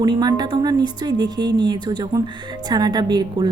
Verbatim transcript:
পরিমাণটা তোমরা নিশ্চয়ই দেখেই নিয়েছো যখন ছানাটা বের করলাম।